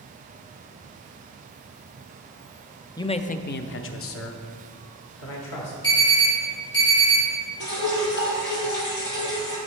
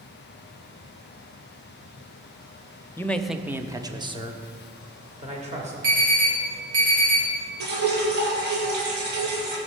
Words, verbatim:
You may think me impetuous, sir, but I trust.